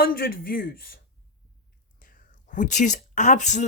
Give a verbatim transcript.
one hundred views, which is absolutely